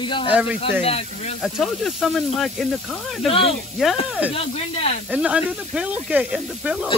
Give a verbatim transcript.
We gonna have everything. To come back real soon. I told you something like in the car. In the no. Yes. No, Granddad. And under the pillowcase, in the pillow.